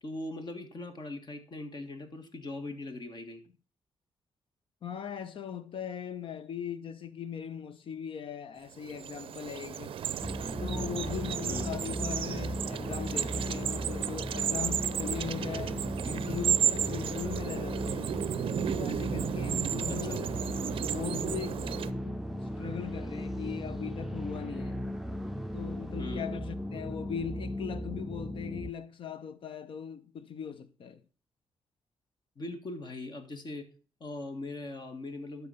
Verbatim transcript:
तो वो मतलब इतना पढ़ा लिखा इतना इंटेलिजेंट है पर उसकी जॉब ही नहीं लग रही भाई कहीं। हाँ ऐसा होता है। मैं भी, जैसे कि मेरी मौसी भी है, ऐसे ही एग्जाम्पल है एक। तो वो भी मतलब काफी बार एग्जाम दे चुके हैं, मतलब एग्जाम क्लियर हो गया, इंटरव्यू इंटरव्यू में रह जाते हैं। लेकिन वो ऐसे करके मतलब बहुत स्ट्रगल करते हैं कि अभी तक हुआ नहीं है। तो मतलब क्या कर हम्म। सकते हैं, वो भी एक लक भी बोलते हैं कि लक साथ होता है तो कुछ भी हो सकता है। बिल्कुल भाई अब जैसे अ, मेरे अ, मेरे मतलब